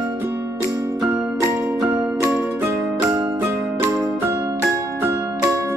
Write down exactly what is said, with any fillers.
(no speech)